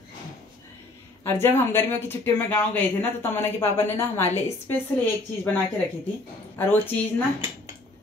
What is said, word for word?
और जब हम गर्मियों की छुट्टियों में गांव गए थे ना, तो तमन्ना के पापा ने ना हमारे लिए स्पेशल एक चीज बना के रखी थी, और वो चीज ना